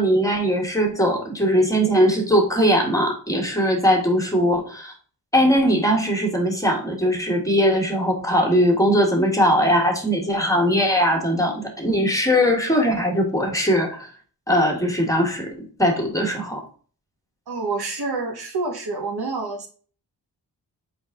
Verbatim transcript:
你应该也是走就是先前是做科研嘛，也是在读书。哎，那你当时是怎么想的？就是毕业的时候考虑工作怎么找呀，去哪些行业呀，等等的。你是硕士还是博士？呃，就是当时在读的时候。哦，我是硕士，我没有